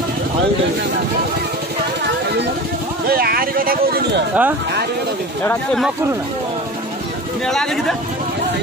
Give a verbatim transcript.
मकुरु ना